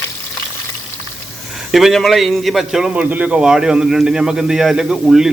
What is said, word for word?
ഇപ്പം നമ്മൾ ഇഞ്ചി പച്ചവെള്ളം വെളുത്തുള്ളിയൊക്കെ വാടി വന്നിട്ടുണ്ടെങ്കിൽ നമുക്ക് എന്ത് ചെയ്യാം, അതിലേക്ക് ഉള്ളി